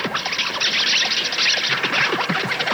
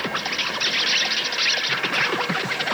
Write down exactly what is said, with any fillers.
(no speech)